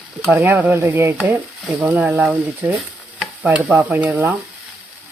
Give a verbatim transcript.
பாருங்கள் வறுவல் ரெடி ஆகிட்டு இப்போ வந்து நல்லா வந்துச்சு. இப்போ அடுப்பு ஆஃப் பண்ணிடலாம்.